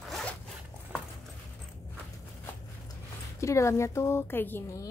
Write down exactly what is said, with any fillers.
Jadi dalamnya tuh kayak gini.